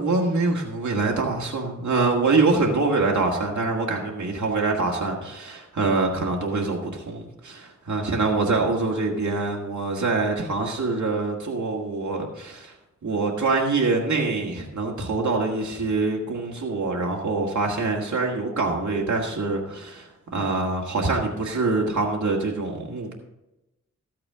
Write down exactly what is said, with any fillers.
我没有什么未来打算，呃，我有很多未来打算，但是我感觉每一条未来打算，呃，可能都会走不通。啊、现在我在欧洲这边，我在尝试着做我我专业内能投到的一些工作，然后发现虽然有岗位，但是啊、好像你不是他们的这种目